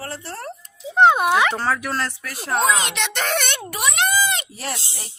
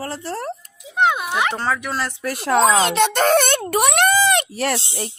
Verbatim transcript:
বলো তো তোমার জন্য স্পেশাল। ইয়েস, এই